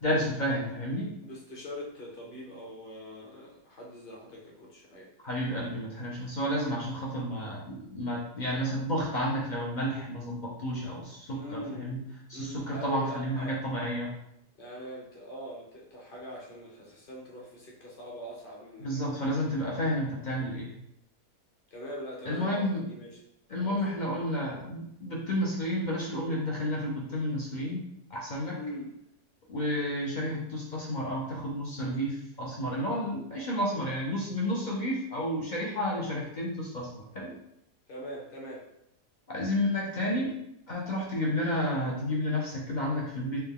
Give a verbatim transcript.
درس فاهم فاهمني. باستشارة طبيب او آه، حد زي حضرتك يا كوتش. ايوه. حبيب قلبي ما تحرمش، بس هو لازم عشان خاطر ما, ما يعني مثلا الضغط عندك لو الملح ما ظبطتوش او السكر امم. فاهم. بس امم. السكر طبعا ايوه. لا. خليه من حاجات طبيعيه. يعني انت اه تقطع حاجة عشان الخسسان تروح في سكة صعبة اصعب من بالظبط، فلازم تبقى فاهم انت بتعمل ايه. تمام. لا تمام الحركة المهم دي ماشي. المهم احنا قلنا بيضتين مسلوقين، بلاش الاومليت ده، خلينا في البيضتين المسلوقين احسن لك. امم. وشريحه توست اسمر، او تاخد نص رغيف اسمر اللي هو العيش الاسمر، يعني نص من نص رغيف او شريحه لشريحتين توست اسمر حلو. تمام تمام. عايزين منك تاني، هتروح تجيب لنا تجيب لنفسك كده عندك في البيت